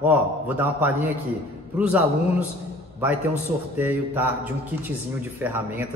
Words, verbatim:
Ó, vou dar uma palhinha aqui. Para os alunos, vai ter um sorteio, tá? De um kitzinho de ferramentas.